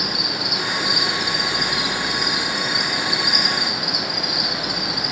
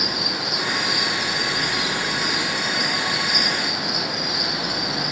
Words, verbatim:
(no speech)